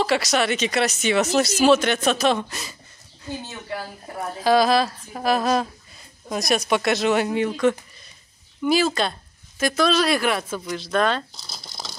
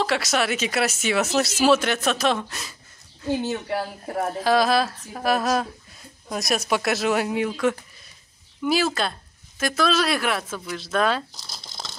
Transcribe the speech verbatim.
Как шарики красиво, слышь, смотрятся там. И Милка радуется. Ага, ага. Вот сейчас покажу вам Милку. Милка, ты тоже играться будешь, да?